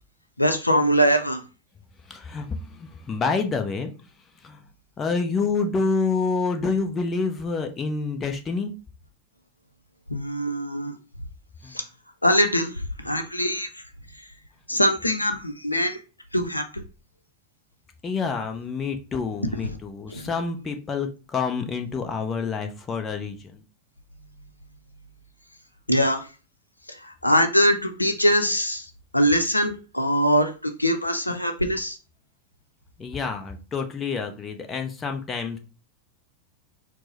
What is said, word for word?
Best formula ever. By the way, uh, you do do you believe uh, in destiny? Mm, a little. I believe something are meant to happen. Yeah, me too, me too. Some people come into our life for a reason. Yeah. Either to teach us a lesson or to give us a happiness. Yeah, totally agreed. And sometimes